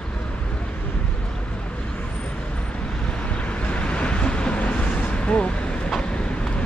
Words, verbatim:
Oh.